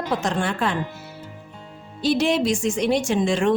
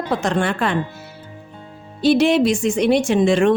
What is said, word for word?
peternakan. Ide bisnis ini cenderung